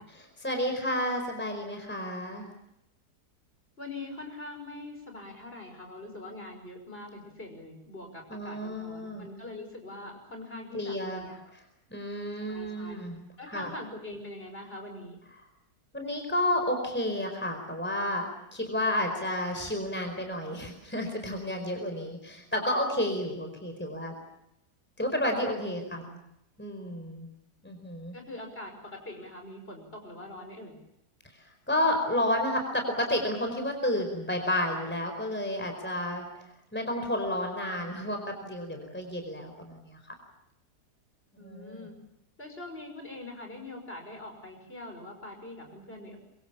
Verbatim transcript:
สวัสดีค่ะสบายดีไหมคะวันนี้ค่อนข้างไม่สบายเท่าไรค่ะเพราะรู้สึกว่างานเยอะมากเป็นพิเศษเลยบวกกับอ๋อากาศร้อนๆมันก็เลยรู้สึกว่าค่อนข้างเพลียที่จะเพลียอืใช่มๆแล้วทางฝั่งค่ะ คุณเองเป็นยังไงบ้างคะวันนี้วันนี้ก็โอเคอะค่ะ แต่ว่าคิดว่าอาจจะชิลนานไปหน่อยอาจจะทำงานเยอะกว่านี้ แต่ก็โอเคอยู่โอเคถือว่าถือว่าเป็นวันที่โอเคค่ะอืมอือฮึ ก็คืออากาศปกติไหมคะมีฝนตกหรือว่าร้อนไหมเอ่ยก็ร้อนนะคะแต่ปกติเป็นคนที่ว่าตื่นบ่ายๆอยู่แล้วก็เลยอาจจะไม่ต้องทนร้อนนานเพราะว่าแป๊บเดียวเดี๋ยวมันก็เย็นแล้วประมาณเนี้ยค่ะอือืมมแล้วช่วงนี้คุณเองน่ะค่ะได้มีโอกาสได้ออกไปเที่ยวหรือว่าปาร์ตีกับเพื่อนๆไหมเอ่ย